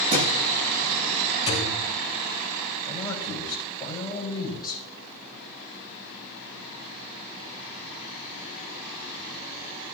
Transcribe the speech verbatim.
Anarchist, by all means.